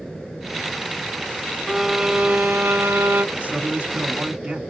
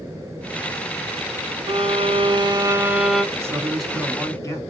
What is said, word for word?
So there's no one, yeah.